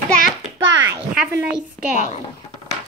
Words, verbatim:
back. Bye. Have a nice day. Bye.